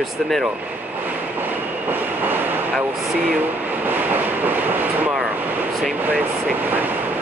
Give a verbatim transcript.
Here's the middle. I will see you tomorrow. Same place, same time.